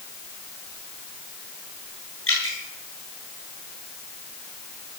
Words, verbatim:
(no speech)